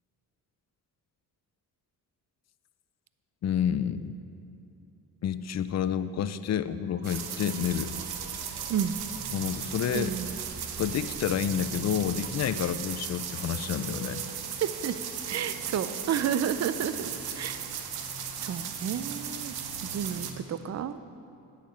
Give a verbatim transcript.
うん。日中体を動かしてお風呂入って寝る。うん。まあ、なんかそれができたらいいんだけど、できないからどうしようって話なんだよね。そうそうね。ジム行くとか